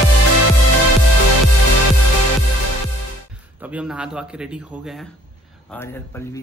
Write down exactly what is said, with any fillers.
तो अभी हम नहा धोआ के रेडी हो गए हैं और यार पल्लवी